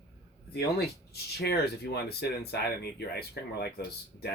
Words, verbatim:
The only chairs, if you wanted to sit inside and eat your ice cream, were like those desks.